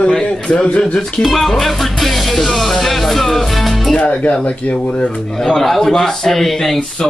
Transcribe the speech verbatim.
Right. So just, just keep well, it everything is uh, that's like uh, got got like yeah whatever. You know? I would just say everything so.